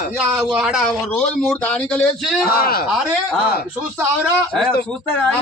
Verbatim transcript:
రోజు మూడు తానికలేసి అరే చూస్తావరా చూస్తా